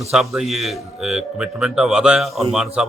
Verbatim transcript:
ਸਾਹਿਬ ਦਾ ਇਹ ਕਮਿਟਮੈਂਟ ਆ, ਵਾਅਦਾ ਆ ਔਰ ਮਾਨ ਸਾਹਿਬ